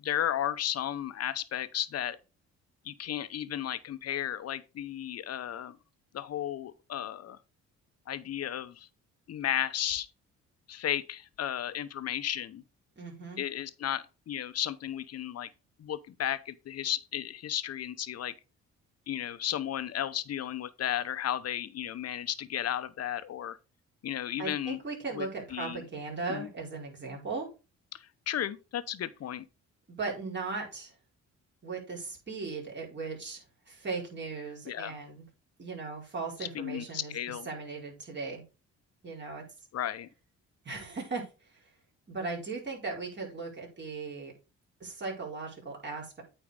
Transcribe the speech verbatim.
there are some aspects that you can't even like compare, like the uh, the whole uh, idea of mass fake uh, information mm-hmm. is not, you know, something we can like look back at the his- history and see like, you know, someone else dealing with that or how they, you know, managed to get out of that, or, you know, even I think we can look at the, propaganda mm, as an example. True, that's a good point. But not with the speed at which fake news yeah. and, you know, false Speed information is disseminated today. You know, it's right. But I do think that we could look at the psychological aspect